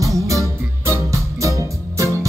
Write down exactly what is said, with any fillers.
(no speech)